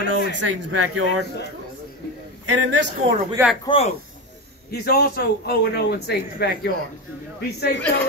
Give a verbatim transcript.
in Satan's backyard. And in this corner, we got Crow. He's also oh and oh in Satan's backyard. Be safe, fellas.